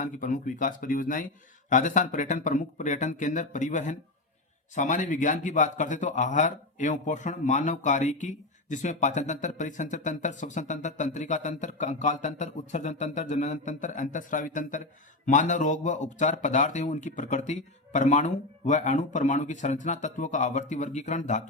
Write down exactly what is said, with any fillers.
की प्रमुख विकास परियोजनाएं, राजस्थान पर्यटन प्रमुख पर्यटन केंद्र, परिवहन। सामान्य विज्ञान की बात करते तो आहार एवं पोषण, मानव कार्यकी जिसमें पाचन तंत्र, परिसंचर तंत्र, श्वसन तंत्र, तंत्रिका तंत्र, कंकाल तंत्र, उत्सर्जन तंत्र, जनन तंत्र, अंतःस्रावी तंत्र, मानव रोग व उपचार, पदार्थ एवं उनकी प्रकृति, परमाणु व अणु, परमाणु की संरचना, तत्वों का आवर्ती वर्गीकरण, धातु